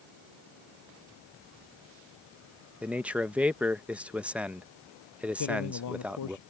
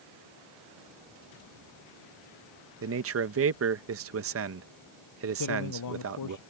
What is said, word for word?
The nature of vapor is to ascend. It ascends without will.